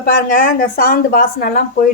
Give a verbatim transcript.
பாருங்க, இந்த சாந்து வாசனை எல்லாம் போயிடுச்சு.